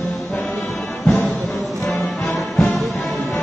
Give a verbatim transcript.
(no speech)